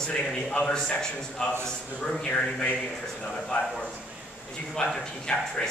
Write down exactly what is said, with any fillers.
sitting in the other sections of this, the room here, and you may be interested in other platforms. If you collect a P CAP trace